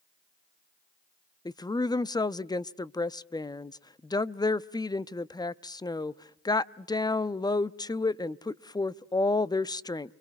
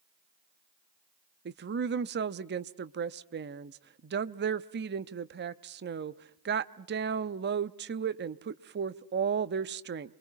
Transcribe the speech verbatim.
They threw themselves against their breastbands, dug their feet into the packed snow, got down low to it, and put forth all their strength.